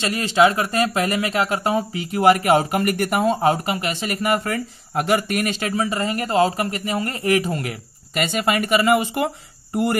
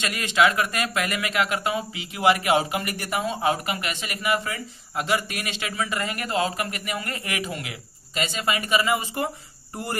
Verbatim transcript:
चलिए स्टार्ट करते हैं। पहले मैं क्या करता हूँ, पी क्यू आर के आउटकम लिख देता हूँ। आउटकम कैसे लिखना है फ्रेंड, अगर तीन स्टेटमेंट रहेंगे तो आउटकम कितने होंगे, एट होंगे। कैसे फाइंड करना है उसको, टू